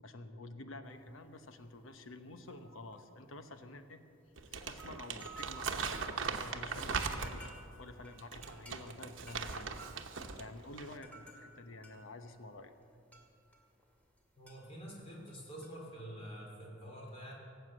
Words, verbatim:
عشان وتجيب لاعب اي كلام بس عشان تمشي بيه الموسم وخلاص. انت بس عشان ايه تخسر او تجمع ولا فارق معاك التغيير ولا الكلام ده. يعني قول لي رايك في الحته دي، يعني انا عايز اسمع رايك. هو في ناس كتير بتستثمر في في الحوار ده يعني